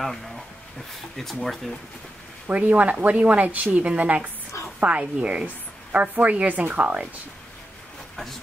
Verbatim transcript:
I don't know if it's worth it. Where do you want to, what do you want to achieve in the next five years? Or four years in college? I just